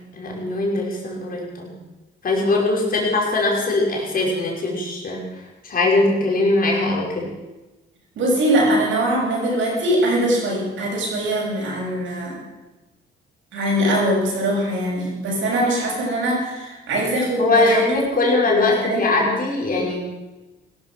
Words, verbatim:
لأنه ده لسه من قريب طبعًا. فأنتِ برضه still حاسة نفس الإحساس إن أنتِ مش مش عايزة تتكلمي معاها أو كده؟ بُصّي لأ، أنا نوعًا ما دلوقتي أهدى شوية، أهدى شوية م عن عن الأول بصراحة يعني، بس أنا مش حاسة إن أنا عايزة آخُد هو خطوة يمكن كل ما الوقت بيعدّي يعني